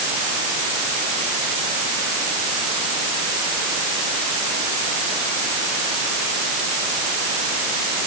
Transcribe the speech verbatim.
(no speech)